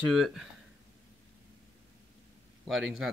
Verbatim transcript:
to it. Lighting's not